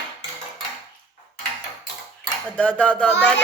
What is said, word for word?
Da da da da.